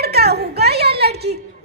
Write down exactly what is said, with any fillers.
लड़का होगा या लड़की?